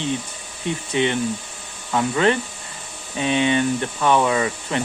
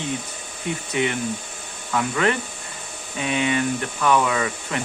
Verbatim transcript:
fifteen hundred and the power twenty.